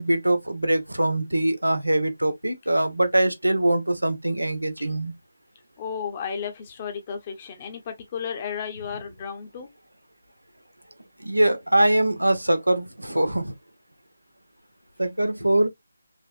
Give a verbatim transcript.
bit of a break from the uh, heavy topic, uh, but I still want to something engaging. Oh, I love historical fiction. Any particular era you are drawn to? Yeah, I am a sucker for sucker for